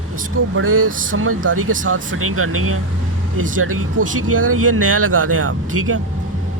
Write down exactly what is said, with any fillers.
इसको बड़े समझदारी के साथ फिटिंग करनी है इस जेट की। कोशिश किया करें ये नया लगा दें आप, ठीक है।